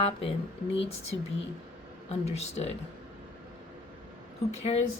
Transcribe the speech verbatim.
happen needs to be understood. Who cares